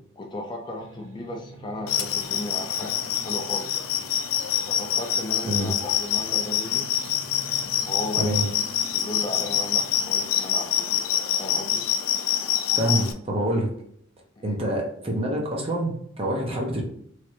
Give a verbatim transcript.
كنت بفكر اخطب بيه، بس فعلا شايف الدنيا حلوه خالص، ففكرت ان انا ممكن افتح بالمبلغ ده بيه، وهو بقى يدل عليا مبلغ كويس ان انا اخطب بيه. فاهم قصدي؟ فاهم. طب اقول لك، انت في دماغك اصلا كواحد حابب